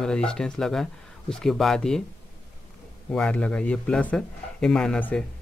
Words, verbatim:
Resistance लगा है, उसके बाद ये वायर लगा, ये प्लस है ये माइनस है।